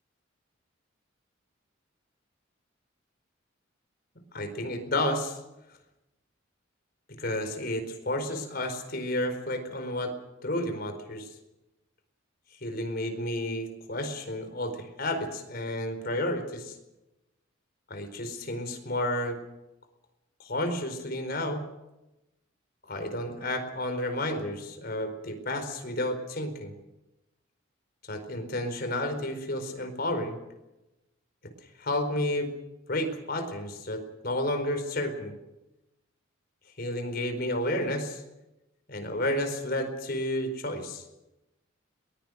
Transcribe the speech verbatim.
I think it does, because it forces us to reflect on what truly matters. Healing made me question all the habits and priorities. I choose things more consciously now. I don't act on reminders of the past without thinking. That intentionality feels empowering. It helped me break patterns that no longer serve me. Healing gave me awareness, and awareness led to choice.